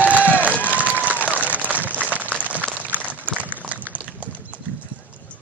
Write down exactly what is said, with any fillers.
(no speech)